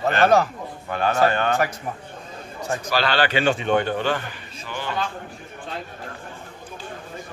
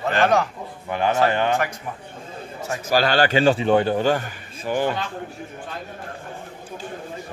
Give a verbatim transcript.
Valhalla. Valhalla, Zeig, ja. Zeig's mal. Zeig's mal. Valhalla kennen doch die Leute, oder? So.